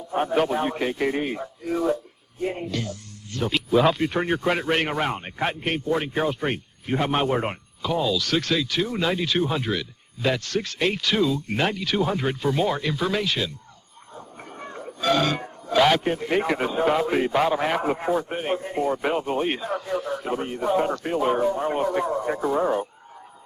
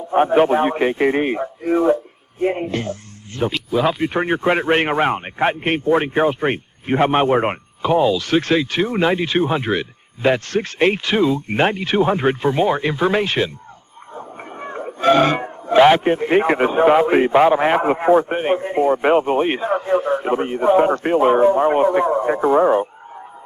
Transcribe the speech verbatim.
on W K K D. So we'll help you turn your credit rating around at Cotton Cane Ford in Carroll Stream. You have my word on it. Call six eight two, nine two zero zero. That's six eight two, nine two zero zero for more information. Back in Pekin to stop the bottom half of the fourth inning for Belleville East. It'll be the center fielder, Marlo Pecoraro.